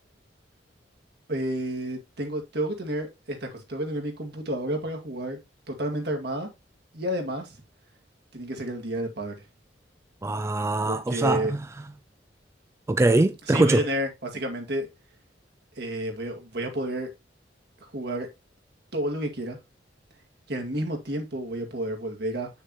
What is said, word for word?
Eh, tengo, tengo que tener estas cosas, tengo que tener mi computadora para jugar totalmente armada y además tiene que ser el Día del Padre. Ah, o Porque sea, ok, te sí, voy a escucho. tener, básicamente, eh, voy a, voy a poder jugar todo lo que quiera y al mismo tiempo voy a poder volver a